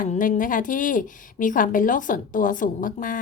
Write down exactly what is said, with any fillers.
อย่างหนึ่งนะคะที่มีความเป็นโลกส่วนตัวสูงมากๆ